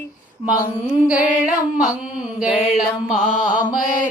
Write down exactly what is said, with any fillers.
மங்களம் மங்களம் மாமரி